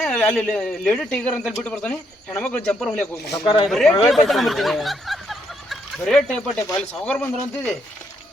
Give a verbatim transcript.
ಅಲ್ಲಿ lady tiger ಅಂತ ಬಿಟ್ಟು ಬರ್ತಾನೆ, ಹೆಣ್ಮಕ್ಳು ಜಂಪರ್ ಹೊಲಿಯಕ್ಕೆ ಹೋಗ್ಬೇಕು. ಬರೇ ಟೈಪ್ ಬರೇ ಟೈಪ್ ಟೈಪ್ ಅಲ್ಲಿ ಸಾವುಕಾರ ಬಂದ್ರು ಅಂತಿದೆ.